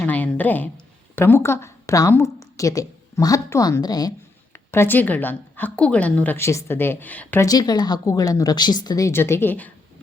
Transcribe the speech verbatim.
ಅಂದರೆ ಪ್ರಮುಖ ಪ್ರಾಮುಖ್ಯತೆ, ಮಹತ್ವ ಅಂದರೆ ಪ್ರಜೆಗಳ ಹಕ್ಕುಗಳನ್ನು ರಕ್ಷಿಸ್ತದೆ, ಪ್ರಜೆಗಳ ಹಕ್ಕುಗಳನ್ನು ರಕ್ಷಿಸ್ತದೆ, ಜೊತೆಗೆ